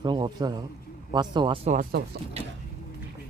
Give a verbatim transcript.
그런 거 없어요. 왔어 왔어 왔어 왔어.